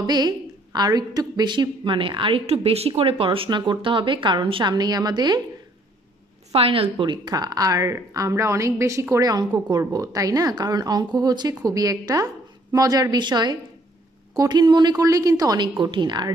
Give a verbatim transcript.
তবে আর একটু বেশি মানে আর একটু বেশি করে পড়াশোনা করতে হবে, কারণ সামনেই আমাদের ফাইনাল পরীক্ষা আর আমরা অনেক বেশি করে অঙ্ক করব, তাই না? কারণ অঙ্ক হচ্ছে খুবই একটা মজার বিষয়, কঠিন মনে করলে কিন্তু অনেক কঠিন। আর